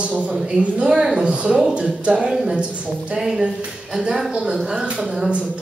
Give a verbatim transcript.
nog een enorme grote tuin met fonteinen. En daar kon men aangenaam